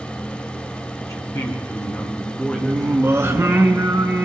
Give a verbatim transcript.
Boy, them